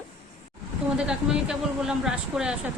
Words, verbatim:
তোমাদের কাকিমাকে কেবল বললাম ব্রাশ করে আসা।